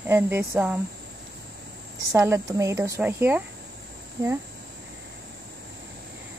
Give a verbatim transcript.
and this um, salad tomatoes right here. Yeah.